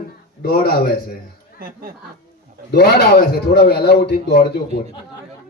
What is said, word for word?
દોડ આવે છે દોડ આવે છે થોડા વહેલા ઉઠીને દોડજો પોતે